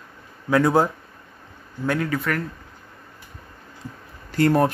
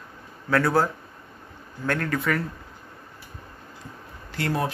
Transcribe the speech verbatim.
menu bar, many different theme options.